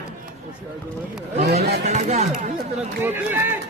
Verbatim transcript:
Wala talaga.